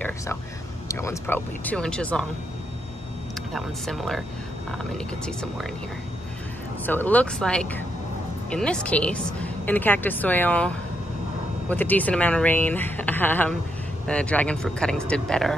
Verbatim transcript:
here. So that one's probably two inches long. That one's similar, um, and you can see some more in here. So it looks like, in this case, in the cactus soil with a decent amount of rain, um, the dragon fruit cuttings did better.